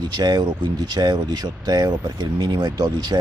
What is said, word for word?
dodici euro, quindici euro, diciotto euro, perché il minimo è dodici euro.